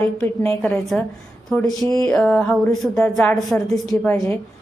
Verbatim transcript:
बारीक पीठ नाही करायचं, थोडीशी हावरी सुद्धा जाडसर दिसली पाहिजे.